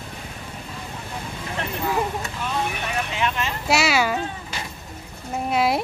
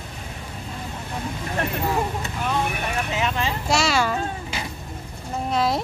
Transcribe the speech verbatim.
อ๋อใส่กระแผลไหมจ้ายังไง